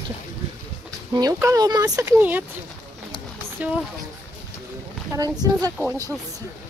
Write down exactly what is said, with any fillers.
Ни у кого масок нет. Все. Карантин закончился.